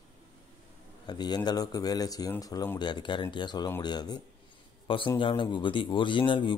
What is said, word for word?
அது எந்த அளவுக்கு வேலை செய்யும்னு சொல்ல முடியாது, கேரண்டியாக சொல்ல முடியாது. பசுஞ்சாண விபூதி ஒரிஜினல்